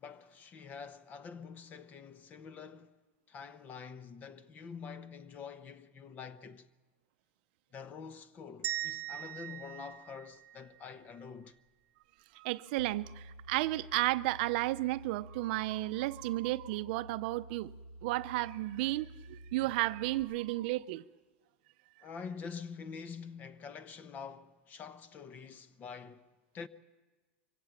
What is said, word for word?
but she has other books set in similar timelines that you might enjoy if you like it. The Rose Code is another one of hers that I adored. Excellent. I will add the Allies network to my list immediately. What about you? What have been you have been reading lately? I just finished a collection of short stories by Ted